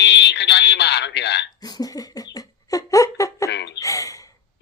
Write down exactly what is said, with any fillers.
ขย้อยบ้าบางทีอ่ะ